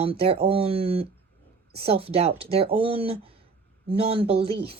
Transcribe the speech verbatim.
um, their own self-doubt, their own non-belief